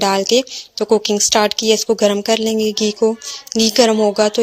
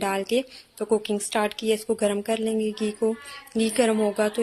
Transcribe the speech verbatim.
डाल के तो कुकिंग स्टार्ट की है। इसको गर्म कर लेंगे घी को। घी गर्म होगा तो